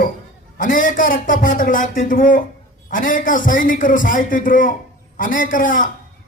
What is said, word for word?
ಅನೇಕ ರಕ್ತಪಾತಗಳಾಗ್ತಿದ್ವು, ಅನೇಕ ಸೈನಿಕರು ಸಾಯ್ತಿದ್ರು, ಅನೇಕರ